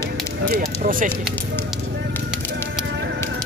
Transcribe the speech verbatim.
prosesnya.